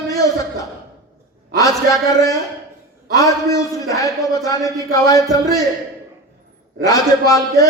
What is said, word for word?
नहीं हो सकता। आज क्या कर रहे हैं, आज भी उस विधायक को बचाने की कवायद चल रही है। राज्यपाल के